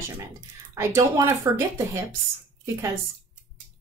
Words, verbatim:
measurement. I don't want to forget the hips because